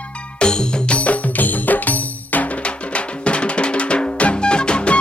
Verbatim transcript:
(no speech)